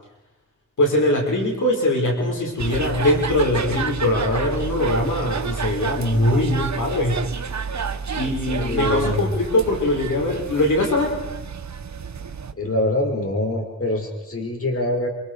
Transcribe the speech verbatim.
Pues en el acrílico y se veía como si estuviera dentro del acrílico, la verdad era un holograma y se veía muy, muy padre. Y me causa conflicto porque lo llegué a ver. ¿Lo llegaste a ver? Eh, La verdad no, pero sí llegaba